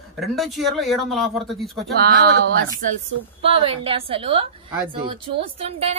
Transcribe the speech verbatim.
రెండో చీరలో ఏడు వందల ఆఫర్ తో తీసుకొచ్చాను. అసలు సూపర్ అండి అసలు చూస్తుంటేనే